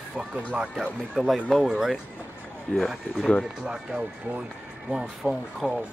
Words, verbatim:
Fucking locked out. Make the light lower, right? Yeah, I can you clear your block out, boy. One phone call.